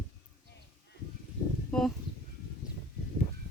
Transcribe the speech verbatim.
โอ้